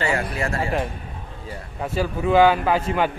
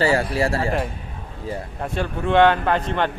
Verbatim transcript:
Ya, kelihatan ya. Ada. Iya. Hasil buruan Pak Haji Mat.